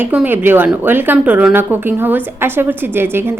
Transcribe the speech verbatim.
আসসালামু আলাইকুম everyone, welcome to Rona cooking house. আশা করছি যে যেখান